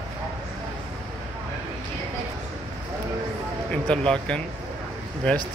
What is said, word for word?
Interlaken West